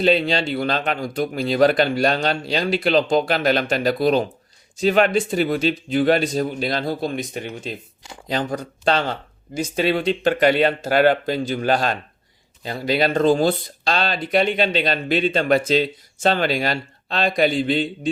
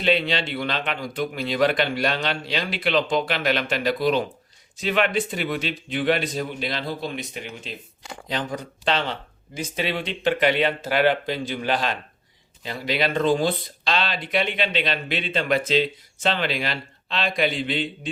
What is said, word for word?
lainnya digunakan untuk menyebarkan bilangan yang dikelompokkan dalam tanda kurung. Sifat distributif juga disebut dengan hukum distributif. Yang pertama, distributif perkalian terhadap penjumlahan. Yang dengan rumus A dikalikan dengan B ditambah C sama dengan A kali B